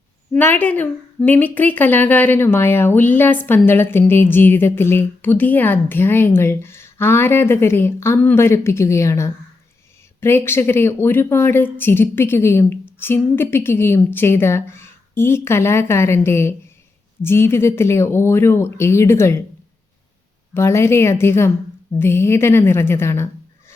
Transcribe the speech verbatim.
നടനും മിമിക്രി കലാകാരനുമായ ഉല്ലാസ് പന്തളത്തിൻ്റെ ജീവിതത്തിലെ പുതിയ അധ്യായങ്ങൾ ആരാധകരെ അമ്പരപ്പിക്കുകയാണ്. പ്രേക്ഷകരെ ഒരുപാട് ചിരിപ്പിക്കുകയും ചിന്തിപ്പിക്കുകയും ചെയ്ത ഈ കലാകാരൻ്റെ ജീവിതത്തിലെ ഓരോ ഏടുകൾ വളരെയധികം വേദന നിറഞ്ഞതാണ്.